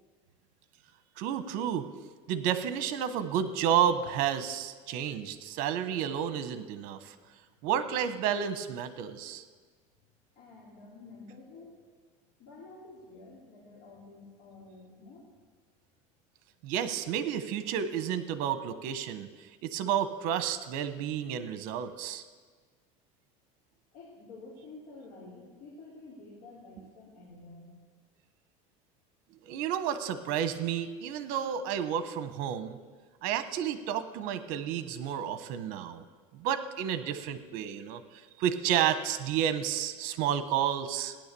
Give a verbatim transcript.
True, true. The definition of a good job has changed. Salary alone isn't enough. Work life balance matters. And uh, mental health, burnout is real, whether office or uh, remote. Yes, maybe the future isn't about location, it's about trust, well being, and results. If those things are right, people will build their lifestyle anywhere. You know what surprised me? Even though I work from home, I actually talk to my colleagues more often now, but in a different way, you know. Quick chats, D Ms, small calls.